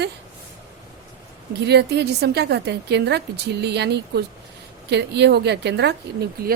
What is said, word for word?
घिरी रहती है, जिसे हम क्या कहते हैं, केंद्रक झिल्ली, यानी कुछ ये हो गया केंद्रक न्यूक्लियस।